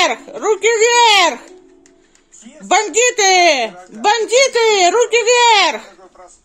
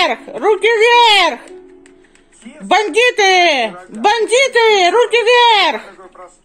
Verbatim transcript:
Руки вверх! Бандиты! Бандиты! Руки вверх!